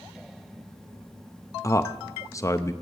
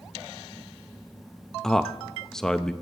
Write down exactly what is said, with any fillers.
Ah, saat bitti.